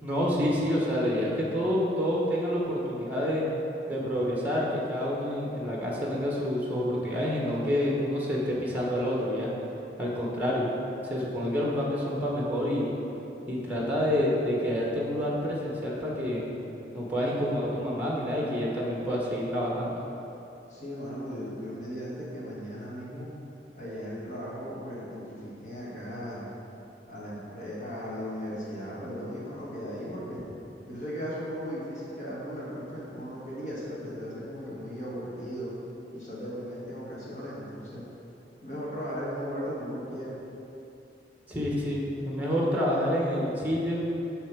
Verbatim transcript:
No, sí, sí, o sea, la idea es que todos, todos tengan la oportunidad de, de progresar, que cada uno en, en la casa tenga su- sus oportunidades y no que uno se esté pisando al otro, ya. Al contrario, se supone que los cambios son para mejor y, y trata de, de quedarte en un lugar presencial para que no puedas incomodar a tu mamá, mira, y que ella también pueda seguir trabajando. Sí, hermano, Dios, Dios mediante que mañana mismo, allá en el trabajo, pues notifiquen acá a la empresa, a la universidad, perdón, y bueno, queda ahí porque yo sé que va a ser un poco difícil quedar con el puesto que uno no quería, ¿cierto? Y debe ser como que muy aburrido, quizás deprimente en ocasiones, entonces mejor trabajar en un lugar donde uno quiere. Sí, sí, es mejor trabajar en el sitio